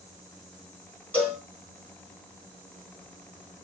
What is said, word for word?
(no speech)